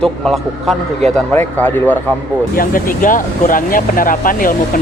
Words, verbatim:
untuk melakukan kegiatan mereka di luar kampus. Yang ketiga, kurangnya penerapan ilmu pendidikan